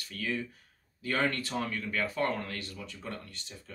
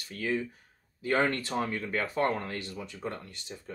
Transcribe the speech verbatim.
for you. The only time you're going to be able to fire one of these is once you've got it on your certificate.